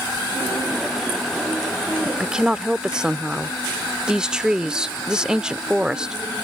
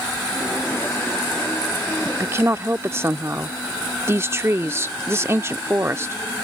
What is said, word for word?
I cannot help it somehow. These trees, this ancient forest,